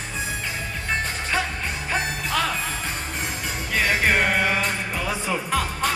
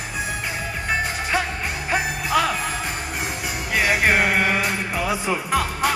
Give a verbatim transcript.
Yeah, girl, awesome.